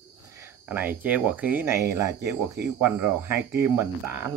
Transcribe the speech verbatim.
Cái này treo quạt khí này là treo quạt khí quanh rồi, hai kim mình đã